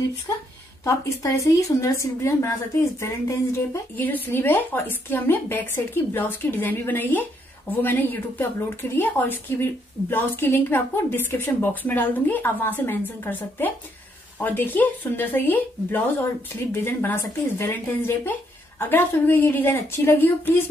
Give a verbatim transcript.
Sleeves का। तो आप इस तरह से ये सुंदर स्लीव डिजाइन बना सकते हैं इस वैलेंटाइंस डे पे। ये जो स्लीव है और इसकी हमने बैक साइड की ब्लाउज की डिजाइन भी बनाई है, वो मैंने यूट्यूब पे अपलोड करी है और इसकी भी ब्लाउज की लिंक मैं आपको डिस्क्रिप्शन बॉक्स में डाल दूंगी, आप वहां से मेंशन कर सकते हैं। और देखिए सुंदर सा ये ब्लाउज और स्लीव डिजाइन बना सकते हैं इस वैलेंटाइंस डे पे। अगर आप सभी को ये डिजाइन अच्छी लगी हो प्लीज